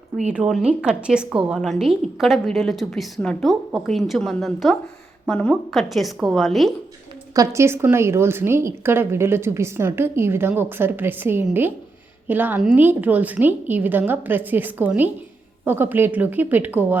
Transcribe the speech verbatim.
ఈ రోల్ని కట్ చేసుకోవాలండి. ఇక్కడ వీడియోలో చూపిస్తున్నట్టు ఒక ఇంచు మందంతో మనము కట్ చేసుకోవాలి. కట్ చేసుకున్న ఈ రోల్స్ని ఇక్కడ వీడియోలో చూపిస్తున్నట్టు ఈ విధంగా ఒకసారి ప్రెస్ చేయండి. ఇలా అన్ని రోల్స్ని ఈ విధంగా ప్రెస్ చేసుకొని ఒక ప్లేట్లోకి పెట్టుకోవాలి.